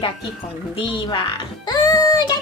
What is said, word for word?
Aquí con Diva. Uh,